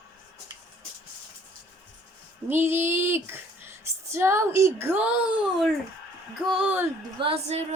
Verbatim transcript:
Milik! Strzał i gol! Gol! dwa zero.